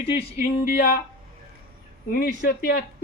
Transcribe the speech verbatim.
British India উনিশশো তিয়াত্তর